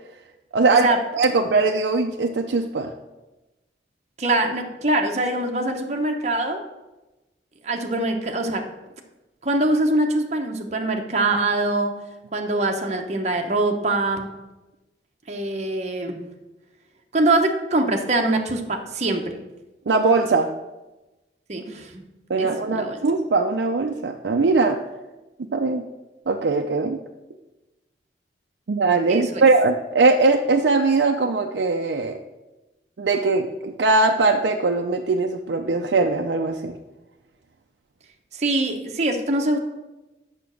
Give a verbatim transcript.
O sea, O algo sea, que voy a comprar y digo, uy, esta chuspa. claro, claro, o sea, digamos, vas al supermercado, al supermercado, o sea, cuando usas una chuspa en un supermercado, cuando vas a una tienda de ropa, eh, cuando vas de compras te dan una chuspa siempre, Una bolsa. ¿sí? Una, Es una una bolsa. chuspa, una bolsa. Ah, mira. Está bien. Ok, ok. Dale. Eso Pero es. he, he- he sabido como que de que cada parte de Colombia tiene sus propios jergas, algo así. Sí, sí, eso no se